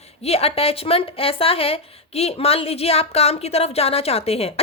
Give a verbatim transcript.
ये अटैचमेंट ऐसा है कि मान लीजिए आप काम की तरफ जाना चाहते हैं,